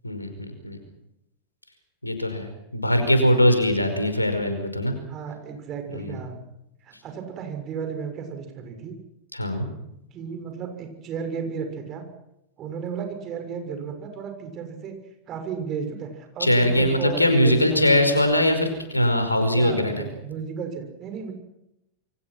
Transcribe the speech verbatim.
हुँ, ये तो है। बाहर की फ़ोटोज़ ली जाती हैं फेयरवेल में तो, है ना? हाँ, एग्ज़ैक्टली हाँ। हुँ, अच्छा पता है हिंदी वाली मैम क्या सजेस्ट कर रही थी हाँ। कि मतलब एक चेयर गेम भी रखे क्या? उन्होंने बोला कि चेयर गेम जरूर रखना, थोड़ा टीचर्स इससे काफी इंगेज होते हैं और चेयर टीचर्स गेम को मतलब और क्या म्यूज़िकल चेयर्स वाला या फिर अ, हाउसेस या वगैरह है? म्यूजिकल चेयर नहीं नहीं